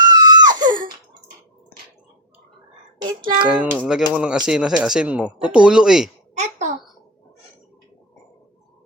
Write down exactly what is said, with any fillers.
Wait lang. Kaya lagyan mo ng asin na asin mo. Tutulo eh. Eto.